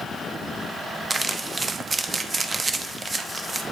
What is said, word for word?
(no speech)